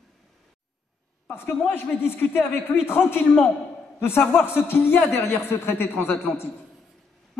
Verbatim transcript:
Parce que moi, je vais discuter avec lui tranquillement de savoir ce qu'il y a derrière ce traité transatlantique.